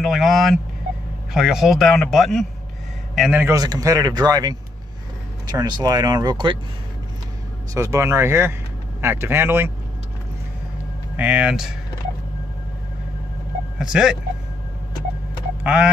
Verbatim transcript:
handling on, you hold down the button, and then it goes in competitive driving. Turn the slide on real quick. So this button right here, active handling, and that's it. I